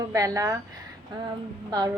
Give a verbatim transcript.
বেলা বারো